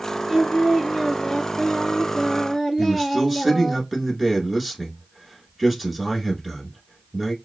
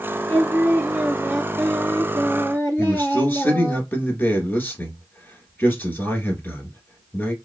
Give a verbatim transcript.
You were still sitting up in the bed listening, just as I have done, night